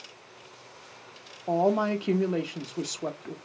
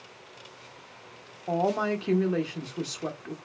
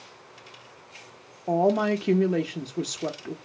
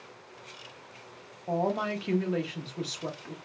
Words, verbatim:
All my accumulations were swept away.